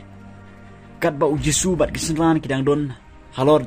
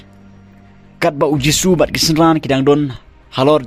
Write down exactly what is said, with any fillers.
kat ba uji su bat kisran kidang don halor